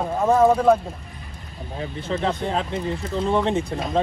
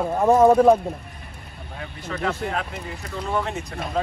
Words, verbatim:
আমাদের লাগবে না ভাই, বিষয়টা আপনি বিষয়টা অনুভবে নিচ্ছেন। আমরা